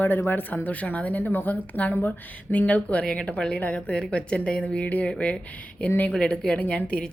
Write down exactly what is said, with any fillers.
ഒരുപാട് ഒരുപാട് സന്തോഷമാണ്. അതിനെൻ്റെ മുഖം കാണുമ്പോൾ നിങ്ങൾക്കും അറിയാം കേട്ടോ. പള്ളിയുടെ അകത്ത് കയറി കൊച്ചൻ്റെ കയ്യിൽ നിന്ന് വീഡിയോ എന്നെ കൂടെ എടുക്കുകയാണ്. ഞാൻ തിരിച്ച്